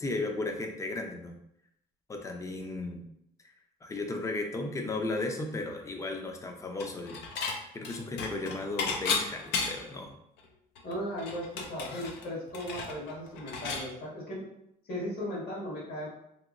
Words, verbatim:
Sí, había pura gente grande, ¿no? O también hay otro reggaetón que no habla de eso, pero igual no es tan famoso. eh. Creo que es un género llamado Bassline, pero no. No, no, lo he escuchado, pero es como además instrumental, ¿verdad? Es que si es instrumental no me cae